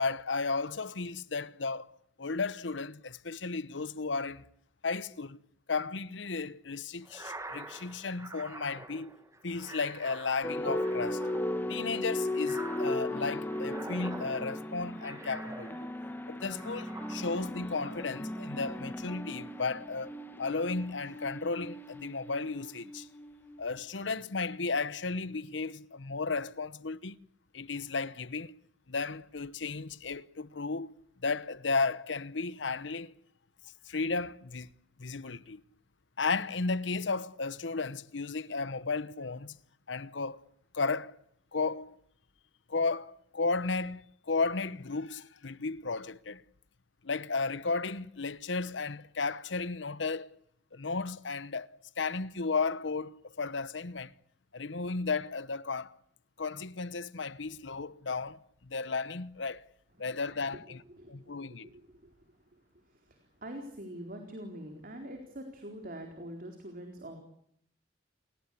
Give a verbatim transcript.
But I also feels that the older students, especially those who are in high school, completely re- restrict, restriction phone might be feels like a lagging of trust. Teenagers is uh, like they feel uh, respond and capability. The school shows the confidence in the maturity, but uh, allowing and controlling the mobile usage. Uh, students might be actually behaves more responsibility. It is like giving them to change it to prove that they can be handling freedom vis- visibility. And in the case of uh, students using uh, mobile phones and co- cor- co- co- coordinate coordinate groups will be projected like uh, recording lectures and capturing nota- notes and scanning Q R code for the assignment, removing that uh, the con- consequences might be slow down their learning right rather than im- improving it. I see what you mean, and it's a true that older students